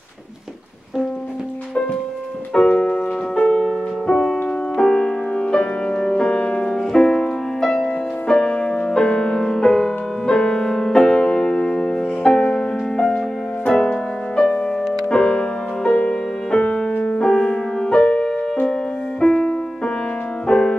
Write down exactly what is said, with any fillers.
(no speech)